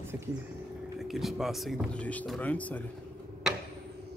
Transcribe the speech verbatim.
Esse aqui é aquele espaço aí dos restaurantes, olha.